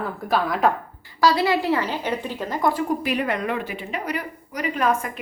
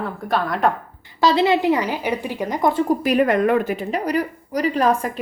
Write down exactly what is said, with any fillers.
നമുക്ക് കാണാം കേട്ടോ. അപ്പം അതിനായിട്ട് ഞാൻ എടുത്തിരിക്കുന്ന കുറച്ച് കുപ്പിയിൽ വെള്ളം എടുത്തിട്ടുണ്ട്. ഒരു ഒരു ഗ്ലാസ്സൊക്കെ